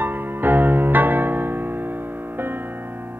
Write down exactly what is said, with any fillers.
(no speech)